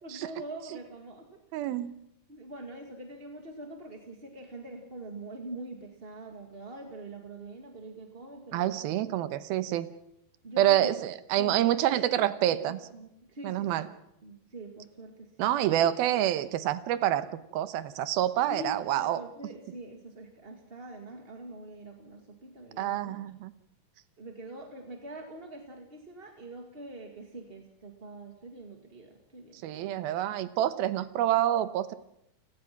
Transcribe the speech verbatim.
Pero como, Eh, bueno, eso, que he tenido mucha suerte porque sí sé que hay gente que es como muy, muy pesada, como que, ay, pero ¿y la proteína? ¿Pero y qué comes? Pero Ay, sí, como que sí, sí. yo Pero como es- hay, hay mucha gente que respeta, sí, menos sí, mal. sí, sí, por suerte No, sí. y veo que, que sabes preparar tus cosas. Esa sopa Sí, era sí, sí, wow. hoy- sí, eso es- está además, ahora me voy a ir a comer sopita, me quedó como, Ah, me quedó, me queda uno que está riquísima y dos que, que sí, que está, está- estoy bien nutrida, estoy bien sí, es nutrida. verdad. ¿Y postres? ¿No has probado postres?